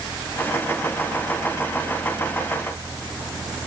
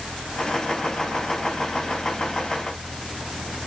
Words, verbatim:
(no speech)